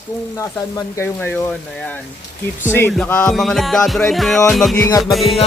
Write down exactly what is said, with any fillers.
Kung nasaan man kayo ngayon, ayan, keep safe. Naka mga nagdadrive ngayon, mag-ingat, mag-ingat.